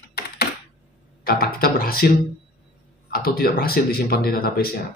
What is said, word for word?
kata kita berhasil atau tidak berhasil disimpan di database-nya.